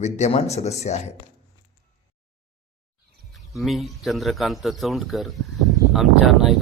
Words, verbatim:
विद्यमान सदस्य आहेत. मी चंद्रकांत चौंडकर, आमच्या नायगाव